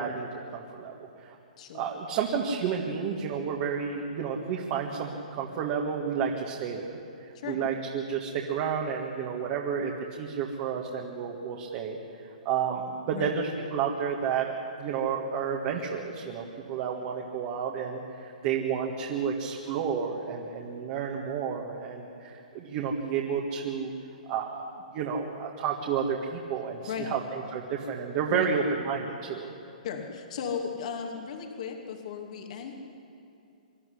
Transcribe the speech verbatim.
into comfort level. Sure. Uh, sometimes human beings, you know, we're very, you know, if we find some comfort level, we like to stay there. Sure. We like to just stick around and, you know, whatever, if it's easier for us, then we'll, we'll stay. Um, but then there's people out there that, you know, are, are adventurous, you know, people that want to go out and they want to explore and, and learn more and, you know, be able to, uh, you know, uh, talk to other people and see right. how things are different. And they're very open-minded too. Sure. So um, really quick before we end,